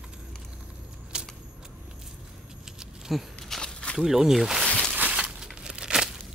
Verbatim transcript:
Chuối lỗ nhiều.